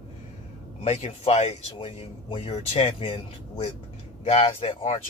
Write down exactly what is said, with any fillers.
making fights when you when you're a champion with guys that aren't